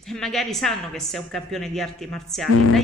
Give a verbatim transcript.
e magari sanno che sei un campione di arti marziali.